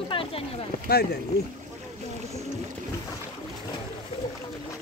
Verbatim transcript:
बाहर जाने